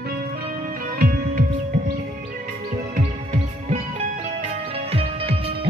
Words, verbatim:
(no speech)